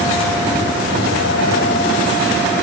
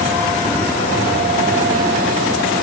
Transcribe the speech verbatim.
(no speech)